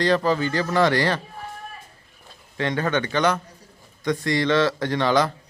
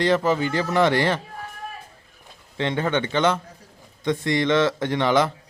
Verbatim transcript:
ਆਪਾਂ ਵੀਡੀਓ ਬਣਾ ਰਹੇ ਆ। ਪਿੰਡ ਹੜਕਲਾ, ਤਹਿਸੀਲ ਅਜਨਾਲਾ,